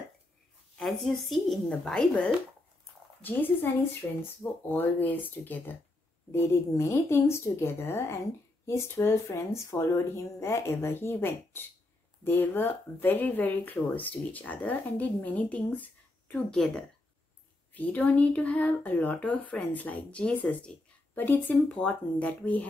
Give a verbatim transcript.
As you see in the Bible, Jesus and his friends were always together. They did many things together, and his twelve friends followed him wherever he went. They were very, very close to each other and did many things together. We don't need to have a lot of friends like Jesus did, but it's important that we